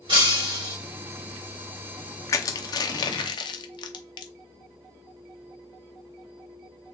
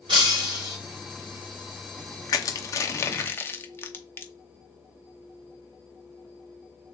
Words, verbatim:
(no speech)